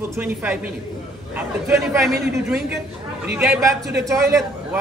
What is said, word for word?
For twenty-five minutes. After twenty-five minutes, you drink it. When you get back to the toilet,